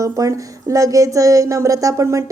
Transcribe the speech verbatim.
पण लगेच नम्रता पण म्हणते